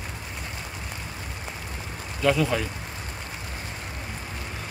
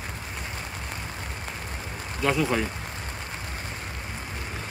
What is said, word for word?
要收可以。